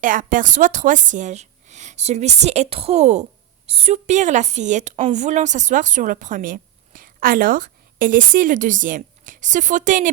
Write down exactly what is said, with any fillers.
et aperçoit trois sièges. Celui-ci est trop haut, soupire la fillette en voulant s'asseoir sur le premier. Alors, elle essaie le deuxième. Ce fauteuil n'est